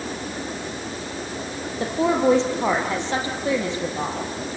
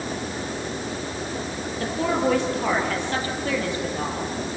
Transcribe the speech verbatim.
The four-voiced part has such a clearness withal.